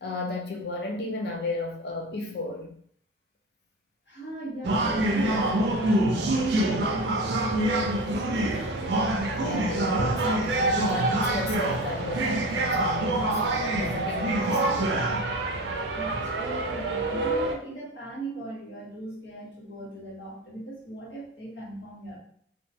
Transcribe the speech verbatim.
uh, that you weren't even aware of uh, before. Magna motu suciu da passamia culturi, come sarà universo, Nigel, fisichella, nuova lighting, in Boston. Either panic or you are too scared to go to the doctor because what if they confirm your